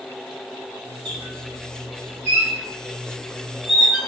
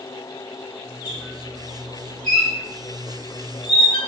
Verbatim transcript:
(no speech)